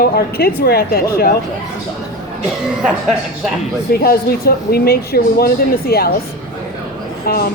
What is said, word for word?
Our kids were at that show. Exactly. Because we took, we made sure we wanted them to see Alice. Um,